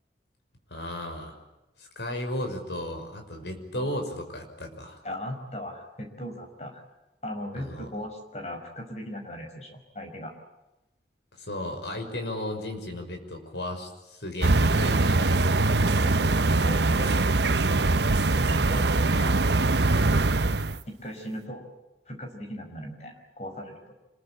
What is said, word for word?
ああ、スカイウォーズと、あとベッドウォーズとかやったか。あ、あったわ。ベッドウォーズあった。あの、ベッド壊したら復活できなくなるやつでしょ。相手が。そう、相手の陣地のベッドを壊すゲームみたいなのがあってさ。そうそうそう。なんか、一回死ぬと復活できなくなるみたいな。壊されると。